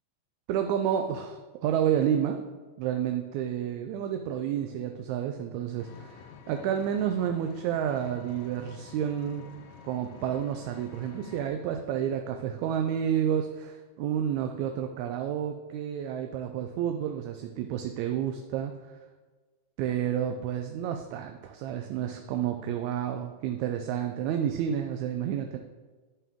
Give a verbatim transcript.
Pero como ahora voy a Lima, realmente vengo de provincia, ya tú sabes, entonces acá al menos no hay mucha diversión como para uno salir. Por ejemplo, si hay pues para ir a cafés con amigos, uno que otro karaoke, hay para jugar fútbol, o sea, si tipo si te gusta, pero pues no es tanto, ¿sabes? No es como que wow, qué interesante, no hay ni cine, o sea, imagínate.